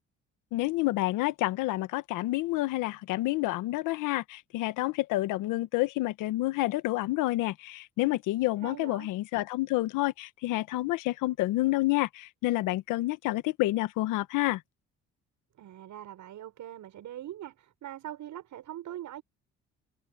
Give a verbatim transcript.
Nếu như mà bạn á, chọn cái loại mà có cảm biến mưa hay là cảm biến độ ẩm đất đó ha, thì hệ thống sẽ tự động ngưng tưới khi mà trời mưa hay là đất đủ ẩm rồi nè. Nếu mà chỉ dùng á, Hay cái bộ vậy? hẹn giờ thông thường thôi thì hệ thống á, sẽ không tự ngưng đâu nha. Nên là bạn cân nhắc chọn cái thiết bị nào phù hợp ha. À, ra là vậy, ok, mình sẽ để ý nha. Mà sau khi lắp hệ thống tưới nhỏ